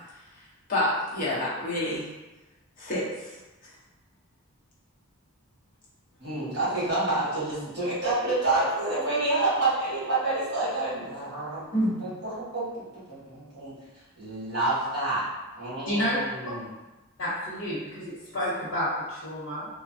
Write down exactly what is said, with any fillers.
But yeah, that really sits. Mm, I think I'm about to listen to it a couple of times because it really hurt my belly. My belly's like going. Love that. Do you know? That's for you because it spoke about the trauma.